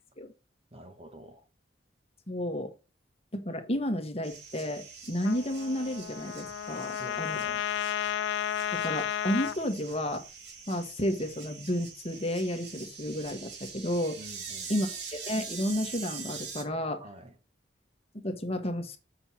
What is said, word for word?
ですよ。なるほど。そうだから今の時代って何にでもなれるじゃないですか。あのだからあの当時は、まあ、せいぜいその文通でやり取りするぐらいだったけど、うんうん、今ってねいろんな手段があるから、はい、人たちは多分